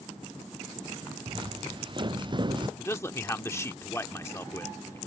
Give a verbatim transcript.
It does let me have the sheet to wipe myself with.